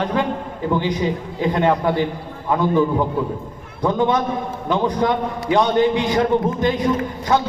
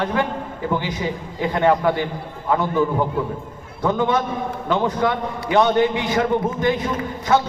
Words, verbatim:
আসবেন এবং এসে এখানে আপনাদের আনন্দ অনুভব করবেন। ধন্যবাদ, নমস্কার। ইয়া দেবী সর্বভূতেষু